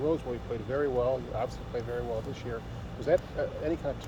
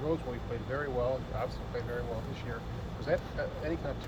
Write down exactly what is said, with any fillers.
Roads where we played very well. You obviously played very well this year. Was that uh, any kind of